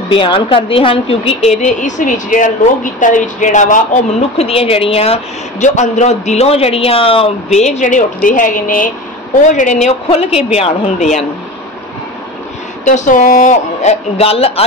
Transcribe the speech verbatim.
ਬਿਆਨ ਕਰਦੇ ਹਨ, क्योंकि ਇਹਦੇ ਇਸ ਵਿੱਚ ਜਿਹੜਾ ਲੋਕ ਗੀਤਾਂ ਦੇ ਵਿੱਚ ਜਿਹੜਾ ਵਾ ਉਹ ਮਨੁੱਖ ਦੀਆਂ ਜਿਹੜੀਆਂ ਜੋ ਅੰਦਰੋਂ ਦਿਲੋਂ ਜਿਹੜੀਆਂ ਵੇਗ ਜਿਹੜੇ ਉੱਠਦੇ ਹੈਗੇ ਨੇ ਉਹ ਜਿਹੜੇ ਨੇ ਉਹ ਖੁੱਲ੍ਹ ਕੇ ਬਿਆਨ ਹੁੰਦੇ ਹਨ। तो सो गल